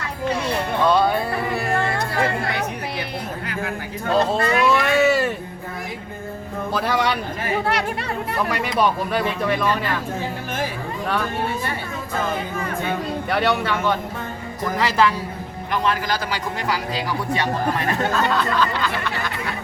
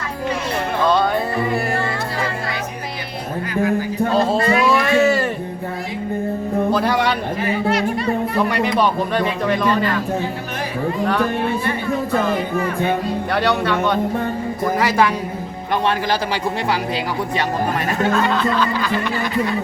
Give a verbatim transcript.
โอ้โหหมดห้าพันทำไมไม่บอกผมด้วยผมจะไปร้องเนี่ยนะเดี๋ยวเดี๋ยวผมทำก่อนคุณให้ตังค์รางวัลกันแล้วทำไมคุณไม่ฟังเพลงเอาคุณเสียงผมทำไมนะ